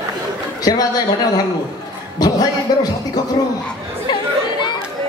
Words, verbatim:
शेरबहादुर भटेर धर्नु भलाई मेरो साथी कत्रो